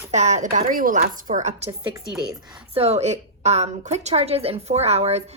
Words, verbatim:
that the battery will last for up to sixty days. So it um, quick charges in four hours